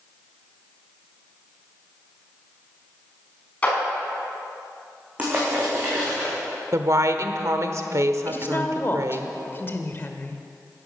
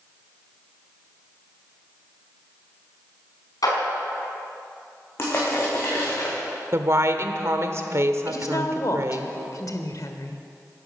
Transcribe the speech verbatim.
The widening comic space has turned to What? grey. continued Henry.